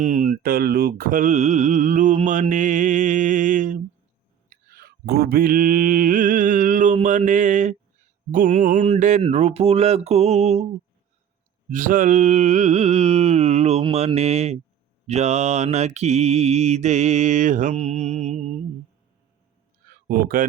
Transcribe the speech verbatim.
మంటలు ఘల్లుమనే గుబిల్లుమనే గుండె నృపులకు జల్లుమనే జానకీ దేహం. ఒక